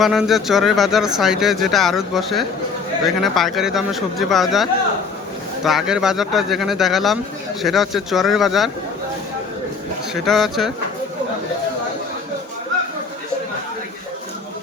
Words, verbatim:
গোপালগঞ্জের চরের বাজার সাইডে যেটা আড়ত বসে, তো এখানে পাইকারি দামে সবজি পাওয়া যায়। তো আগের বাজারটা যেখানে দেখালাম সেটা হচ্ছে চরের বাজার, সেটা হচ্ছে